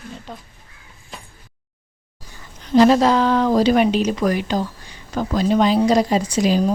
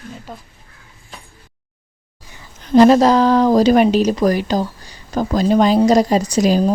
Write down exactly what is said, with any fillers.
കേട്ടോ. അങ്ങനെ ദാ ഒരു വണ്ടിയിൽ പോയിട്ടോ. അപ്പോൾ പൊന്ന് ഭയങ്കര കരച്ചിലായിരുന്നു.